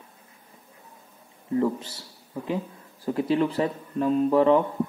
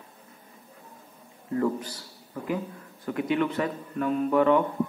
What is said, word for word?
Loops. Okay, सो किती loops आहेत, number of